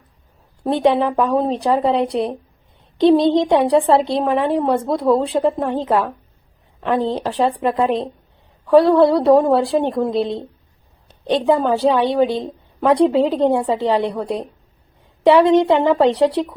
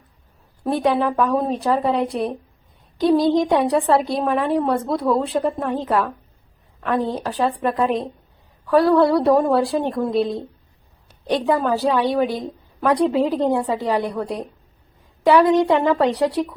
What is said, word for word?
मी त्यांना पाहून विचार करायचे की मीही त्यांच्यासारखी मनाने मजबूत होऊ शकत नाही का? आणि अशाच प्रकारे हळूहळू दोन वर्ष निघून गेली. एकदा माझे आई वडील माझी भेट घेण्यासाठी आले होते. त्यावेळी त्यांना पैशाची